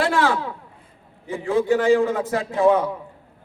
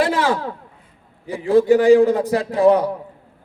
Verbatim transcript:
हे योग्य नाही एवढं लक्षात ठेवा.